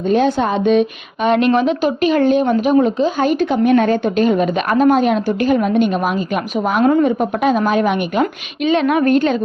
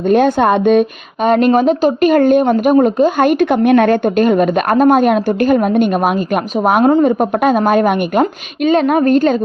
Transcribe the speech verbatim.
இல்லையா. ஸோ அது நீங்கள் வந்து தொட்டிகள்லேயே வந்துட்டு உங்களுக்கு ஹைட்டு கம்மியாக நிறைய தொட்டிகள் வருது, அந்த மாதிரியான தொட்டிகள் வந்து நீங்கள் வாங்கிக்கலாம். ஸோ வாங்கணும்னு விருப்பப்பட்டால் அந்த மாதிரி வாங்கிக்கலாம். இல்லைன்னா வீட்டில் இருக்க